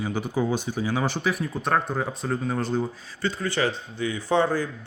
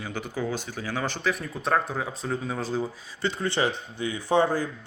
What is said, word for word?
додаткового освітлення на вашу техніку, трактори абсолютно неважливо. Підключаєте туди фари,